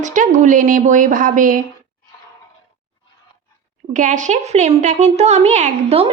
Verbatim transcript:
দুধটা গুলে নেব এভাবে। গ্যাসের ফ্লেমটা কিন্তু আমি একদম